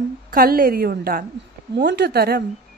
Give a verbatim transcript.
கல்லெறியுண்டான். மூன்று தரம்